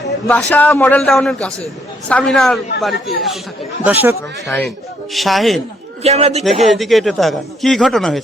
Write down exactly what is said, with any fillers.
বাসা মডেল টাউনের কাছে, সামিনার বাড়িতে এখন থাকে। দর্শক শাহিন, শাহিন ক্যামেরা দিকে এদিকে একটু তাকান, কি ঘটনা হয়েছে?